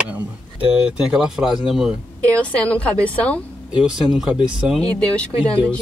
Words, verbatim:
Caramba. É, tem aquela frase, né, amor? Eu sendo um cabeção. Eu sendo um cabeção. E Deus cuidando de